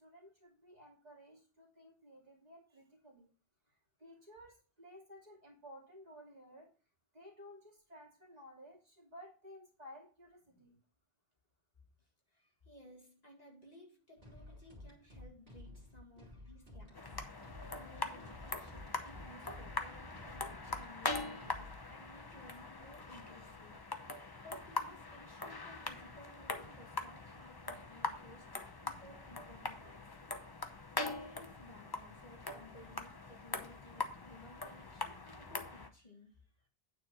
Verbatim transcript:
Students should be encouraged to think creatively and critically. Teachers play such an important role here. They don't just transfer knowledge, but they inspire curiosity. Yes, and I believe technology can help bridge some of these gaps. Online education has created challenging learning and make learning more inclusive. But we must ensure that digital learning does not harm educators or academics. There is balance, like combining technology with human connection and teaching.